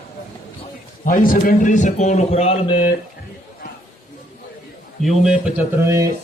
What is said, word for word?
high secondary school Ukhral में यूं में पचहत्तरवें